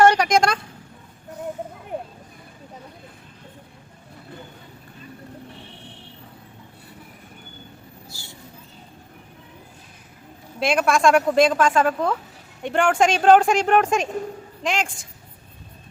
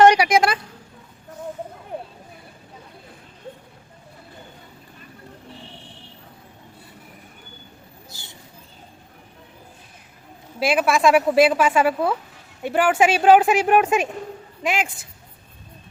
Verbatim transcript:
ಕಟ್ಟಿಯತನ ಬೇಗ ಪಾಸ್ ಆಗಬೇಕು ಬೇಗ ಪಾಸ್ ಆಗಬೇಕು ಇಬ್ರು ಔಟ್ ಸರಿ ಇಬ್ರು ಔಟ್ ಸರಿ ಇಬ್ರು ಔಟ್ ಸರಿ ನೆಕ್ಸ್ಟ್